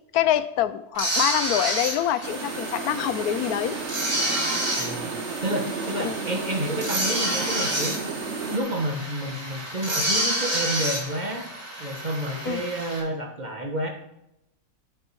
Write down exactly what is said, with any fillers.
Cách đây tầm khoảng ba năm rồi ở đây, lúc nào chị trong tình trạng đang học một cái gì đấy. Tức là, tức là em, em hiểu cái tâm lý của em, tức là lúc mà mình mình mình cái mọi thứ nó cứ êm đềm quá, rồi xong rồi cái uh, lặp lại quá,